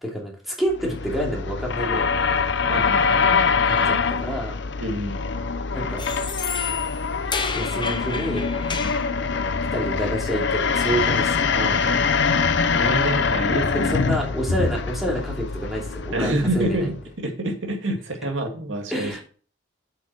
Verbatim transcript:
てかなんか付き合ってるって概念も分かんないぐらいな感じだったから、うん、なんか休みの日にふたりで駄菓子屋行ったりそういう感じですよ。そんなおしゃれなおしゃれなカフェ行くとかないっすよ。お金稼いでないんで。それはまあまあ正直